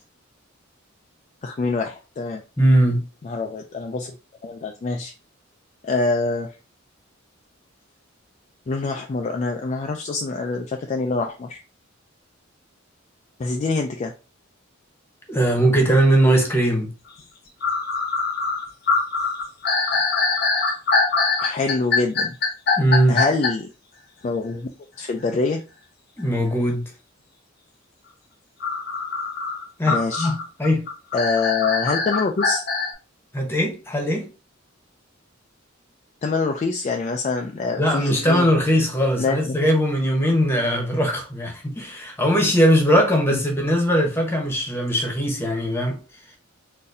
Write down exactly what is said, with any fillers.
تخمين واحد تمام. امم نهار ابيض، انا بص ده ماشي. آه... لونه احمر، انا ما اعرفش اصلا الفاكهه تاني لونه احمر، بس اديني هنت كده. آه ممكن يتعمل منه ايس كريم. حلو جدا. امم هل موجود في البريه؟ موجود. آه ماشي. آه ايوه. آه... هل تمنه رخيص؟ هات ايه؟ هل ايه؟ تمنه رخيص يعني مثلا آه، لا في مش تمنه في رخيص خالص، انا ناس لسه جايبه من يومين آه، برقم يعني. او مش هي مش برقم، بس بالنسبه للفاكهه مش مش رخيص يعني، فاهم.